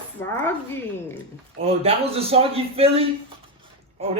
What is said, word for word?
Soggy. Oh, that was a soggy Philly?